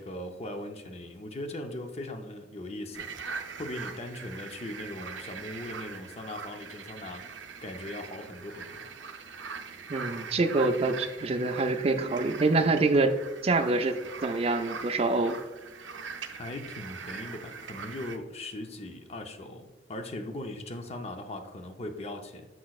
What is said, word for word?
这个户外温泉里，我觉得这种就非常的有意思，会比你单纯的去那种小木屋的那种桑拿房里蒸桑拿感觉要好很多很多。嗯，这个我倒是觉得还是可以考虑。哎，那它这个价格是怎么样的？多少欧？还挺便宜的吧，可能就十几二十欧，而且如果你是蒸桑拿的话，可能会不要钱。